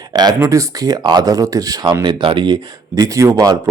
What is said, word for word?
অ্যাগনোটিসকে আদালতের সামনে দাঁড়িয়ে দ্বিতীয়বার